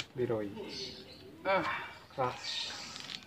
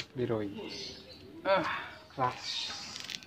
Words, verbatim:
Virou. Ah,